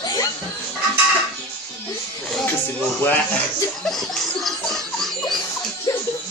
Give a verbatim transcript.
Que c'est mon voix.